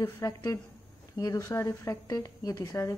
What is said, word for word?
refracted, ये दूसरा refracted, ये तीसरा